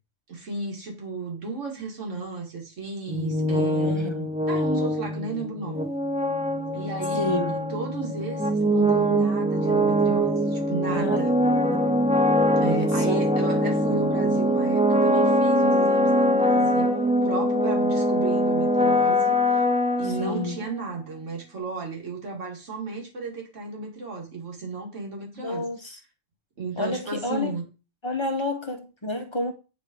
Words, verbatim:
Fiz, tipo, duas ressonâncias, fiz, eh, ah, uns outros lá que eu nem lembro o nome. E aí, em Sim. todos esses não deu nada de endometriose, tipo, nada. Eh, aí Só eu até fui no Brasil uma época e também fiz uns exames lá no Brasil, próprio para descobrir endometriose, e não Sim. tinha nada. O médico falou: "Olha, eu trabalho somente para detectar endometriose, e você não tem endometriose". Nossa, Então, olha tipo que olha assim olha a louca, né, como